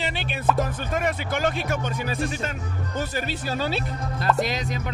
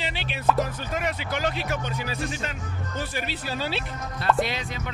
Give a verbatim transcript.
Nick, en su consultorio psicológico por si necesitan un servicio, ¿no, Nick? Así es, cien por ciento.